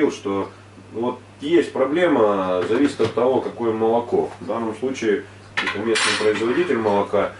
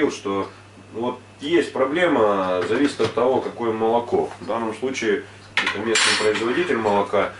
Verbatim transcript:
Что вот есть проблема, зависит от того, какое молоко. В данном случае это местный производитель молока,